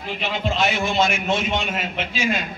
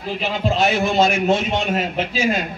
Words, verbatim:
जो जहाँ पर आए हो हमारे नौजवान हैं, बच्चे हैं,